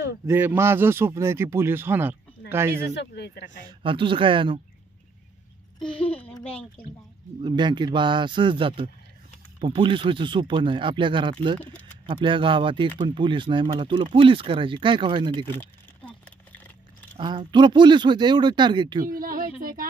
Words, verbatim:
ते माझं स्वप्न आहे ती पोलीस होणार. काय आणि तुझं काय आणू? बँकेत बँकेत बा सहज जातं, पण पोलीस व्हायचं सोपं नाही. आपल्या घरातलं आपल्या गावात एक पण पोलीस नाही. मला तुला पोलीस करायची, काय का व्हायना तिकडं. हा तुला पोलीस व्हायचं एवढं टार्गेट ठेव.